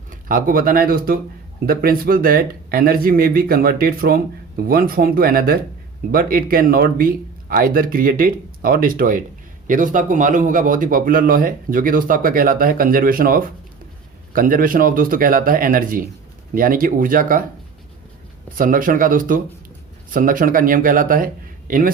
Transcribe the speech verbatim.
आपको बताना है दोस्तों, the principal that energy may be converted from one form to another but it can not be either created और destroyed. ये दोस्तों आपको मालूम होगा, बहुत ही पॉपुलर लॉ है, जो कि दोस्तों आपका कहलाता है कंजर्वेशन ऑफ कंजर्वेशन ऑफ दोस्तों कहलाता है एनर्जी, यानी कि ऊर्जा का संरक्षण का दोस्तों संरक्षण का नियम कहलाता है। इनमें